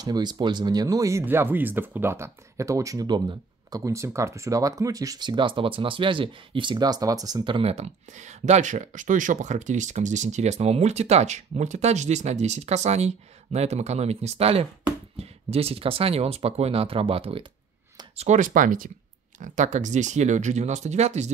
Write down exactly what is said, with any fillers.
его использования. Ну и для выездов куда-то. Это очень удобно. Какую-нибудь сим-карту сюда воткнуть и всегда оставаться на связи и всегда оставаться с интернетом. Дальше, что еще по характеристикам здесь интересного? Мультитач. Мультитач здесь на десять касаний. На этом экономить не стали. десять касаний он спокойно отрабатывает. Скорость памяти. Так как здесь Helio джи девяносто девять, здесь